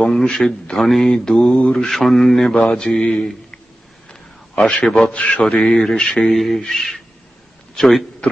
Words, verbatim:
বংশীধ্বনি দূর শূন্যে বাজে, আসে বৎসরের শেষ চৈত্র